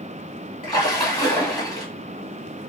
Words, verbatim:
(no speech)